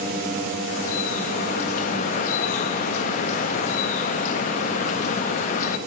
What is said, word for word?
(no speech)